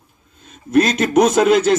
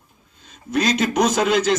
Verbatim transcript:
వీటి భూ సర్వే చేసి